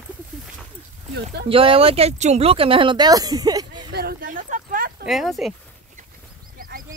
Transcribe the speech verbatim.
Yo debo que chumblu que me anoteo. Pero usted no está cuarto. Eso sí.